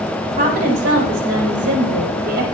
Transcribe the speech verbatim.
Providence Health is now resembling the